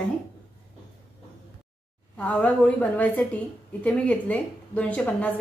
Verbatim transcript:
आहे। आवळा गोळी बनवायसाठी इथे मी घेतले दोनशे पन्नास